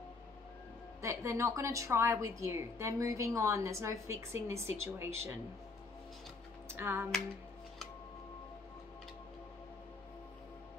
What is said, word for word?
they're not going to try with you. They're moving on. There's no fixing this situation. Um,